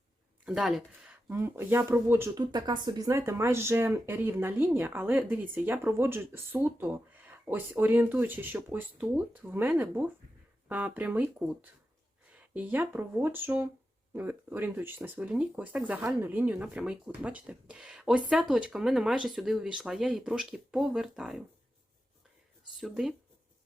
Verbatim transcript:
Далі. Я проводжу, тут така собі, знаєте, майже рівна лінія, але дивіться, я проводжу суто, ось орієнтуючи, щоб ось тут в мене був а, прямий кут. І я проводжу, орієнтуючись на свою лінійку, ось так загальну лінію на прямий кут, бачите? Ось ця точка в мене майже сюди увійшла, я її трошки повертаю сюди.